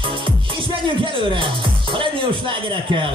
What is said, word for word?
És menjünk előre a legnagyobb slágerekkel.